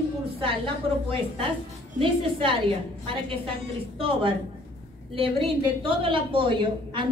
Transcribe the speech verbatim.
impulsar las propuestas necesarias para que San Cristóbal le brinde todo el apoyo a